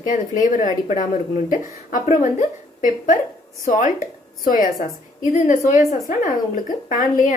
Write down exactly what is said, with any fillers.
அது ஃப்ளேவர் அடிபடாம இருக்கணும்ட்டு. அப்புறம் வந்து பெப்பர், சால்ட், சோயா சாஸ். இது இந்த சோயா சாஸ்லாம் நான் உங்களுக்கு பேன்லயே